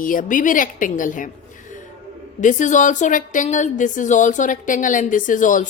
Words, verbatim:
अभी भी रेक्टेंगल है. This is also rectangle, this is also rectangle and this is also